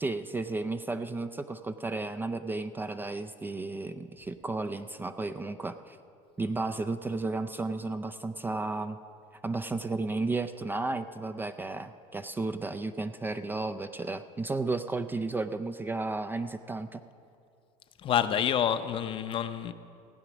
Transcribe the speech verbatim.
Sì, sì, sì, mi sta piacendo un sacco ascoltare Another Day in Paradise di, di Phil Collins, ma poi comunque di base tutte le sue canzoni sono abbastanza, abbastanza carine. In the Air Tonight, vabbè, che, che è assurda, You Can't Hurry Love, eccetera. Non so se tu ascolti di solito musica anni settanta. Guarda, io non, non-